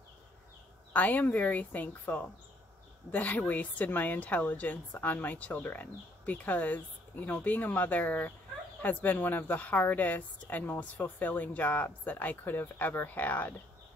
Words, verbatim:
I am very thankful that I wasted my intelligence on my children, because, you know, being a mother has been one of the hardest and most fulfilling jobs that I could have ever had.